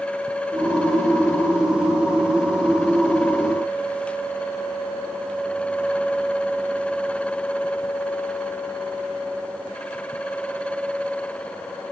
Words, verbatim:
(no speech)